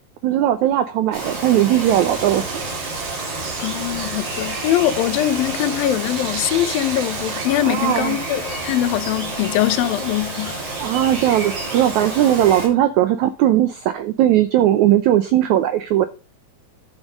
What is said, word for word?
不知道在亚超买的，它邮递就要老豆腐。哦，因为我我这几天看它有那种新鲜豆腐，应该每天刚哦做，看着好像比较像老豆腐。啊，这样子，不知道，反正是那个老豆腐，它主要是它不容易散。对于这种我们这种新手来说，